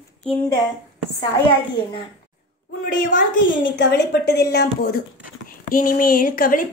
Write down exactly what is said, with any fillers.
இந்த சாயாகிய நான். உன்னுடைய வாழ்க்கையில் நீ கவலைப்பட்டதெல்லாம் போதும். இனிமேல் கவலை